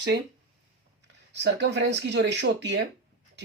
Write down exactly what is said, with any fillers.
से सर्कमफ्रेंस की जो रेशियो होती है